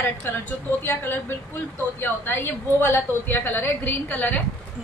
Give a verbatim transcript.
Red colour जो तोतिया colour बिल्कुल तोतिया होता है, ये वो वाला तोतिया कलर है, ग्रीन कलर है।